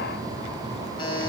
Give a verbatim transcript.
(no speech)